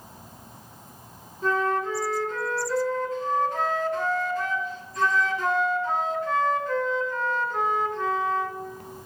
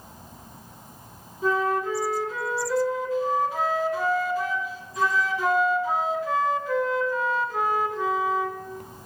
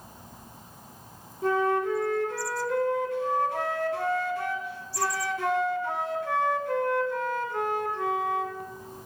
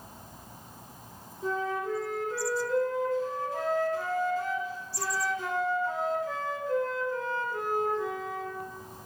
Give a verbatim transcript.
(no speech)